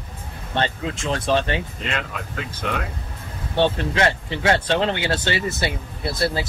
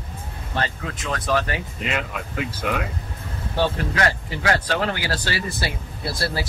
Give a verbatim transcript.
Mate, good choice, I think. Yeah, I think so. Well, congrats. Congrats. So when are we going to see this thing? Going to see it next